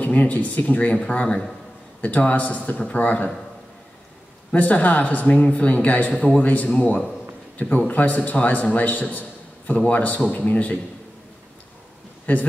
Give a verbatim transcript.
Community, secondary and primary, the diocese, the proprietor. Mister Hart is meaningfully engaged with all these and more to build closer ties and relationships for the wider school community. His